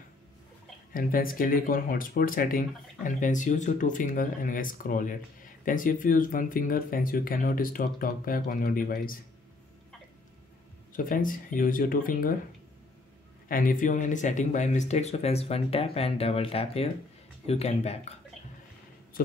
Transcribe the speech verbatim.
And friends, click on hotspot setting, and friends use your two finger and guys scroll it. Friends, if you use one finger, friends, you cannot stop talkback on your device. So friends, use your two finger, and if you have any setting by mistake, so friends, one tap and double tap here, you can back.